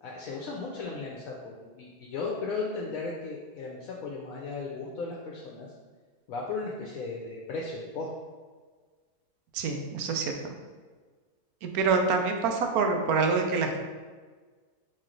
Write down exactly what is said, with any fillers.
Ah, se usa mucho la milanesa de pollo. Y, y yo creo entender que, que la milanesa de pollo, más allá del gusto de las personas, va por una especie de, de precio, de costo. Sí, eso es cierto. Y pero también pasa por, por algo de que la